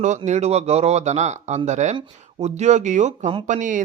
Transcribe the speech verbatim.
ನೀಡುವ ಗೌರವಧನ ಅಂದರೆ ಉದ್ಯೋಗಿಯು ಕಂಪನಿ